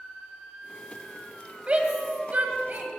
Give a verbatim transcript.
(no speech)